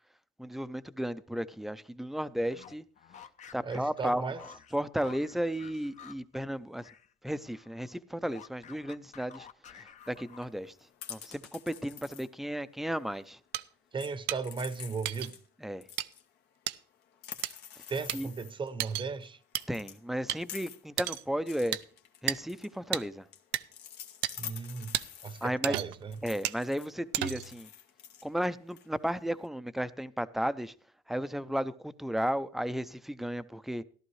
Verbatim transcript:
um desenvolvimento grande por aqui. Acho que do Nordeste tá É, pau a está pau. mais. Fortaleza e, e Pernambuco, assim, Recife, né? Recife e Fortaleza são as duas grandes cidades daqui do Nordeste. Estão sempre competindo para saber quem é, quem é a mais. Quem é o estado mais desenvolvido? É, Tem essa e competição no Nordeste? tem, mas é sempre quem tá no pódio é Recife e Fortaleza. Hum, as Aí, mas, capitais, né? é, mas aí você tira assim, como elas no- na parte econômica elas estão empatadas, aí você vai pro lado cultural, aí Recife ganha, porque